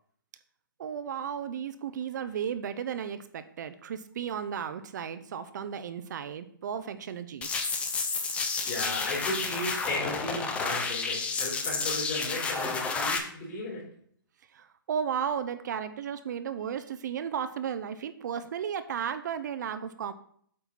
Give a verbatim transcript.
Oh wow, these cookies are way better than I expected. Crispy on the outside, soft on the inside. Perfection achieved. Yeah, I push these ten like self-control is a myth, and I refuse to believe in it. Oh wow, that character just made the worst decision possible. I feel personally attacked by their lack of comp.